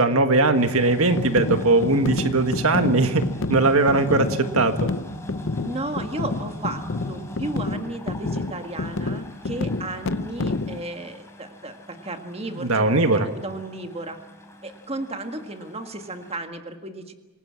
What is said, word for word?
A nove anni fino ai venti, beh, dopo undici dodici anni non l'avevano ancora accettato. No, io ho fatto più anni da vegetariana che anni eh, da, da- da carnivora, Da cioè onnivora. da, da onnivora. Eh, contando che non ho sessanta anni, per cui dici,